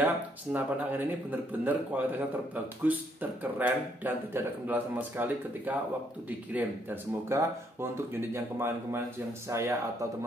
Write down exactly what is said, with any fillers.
Ya, senapan angin ini benar-benar kualitasnya terbagus, terkeren, dan tidak ada kendala sama sekali ketika waktu dikirim. Dan semoga untuk unit yang kemarin-kemarin yang saya atau teman